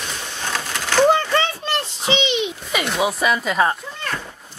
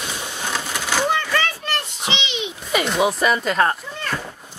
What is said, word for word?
For Christmas tree! Hey, little Santa hat.